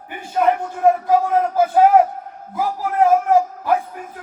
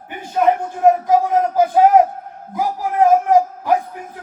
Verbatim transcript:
পীর সাহেব হুজুরের কবরের পাশে গোপনে আমরা